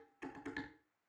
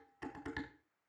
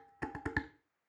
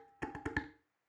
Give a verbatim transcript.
(no speech)